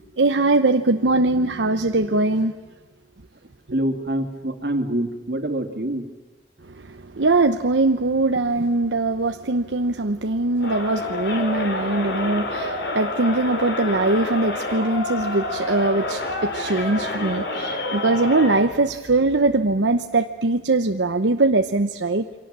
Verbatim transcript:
Hey, hi, very good morning. How's the day going? Hello, I'm, I'm good. What about you? Yeah, it's going good, and uh, was thinking something that was going in my mind, you know, like thinking about the life and the experiences which uh, which which changed me, because you know life is filled with moments that teach us valuable lessons, right?